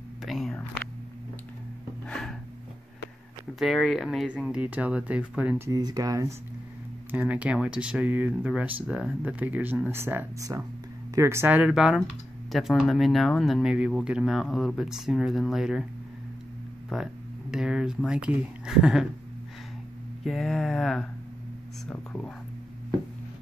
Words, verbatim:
Bam. Very amazing detail that they've put into these guys. And I can't wait to show you the rest of the, the figures in the set. So if you're excited about them, definitely let me know, and then maybe we'll get them out a little bit sooner than later. But there's Mikey. Yeah, so cool.